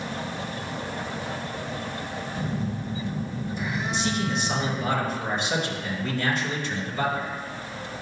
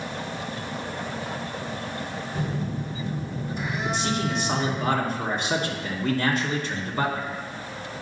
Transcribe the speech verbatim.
Seeking a solid bottom for our subject then, we naturally turn the bucket.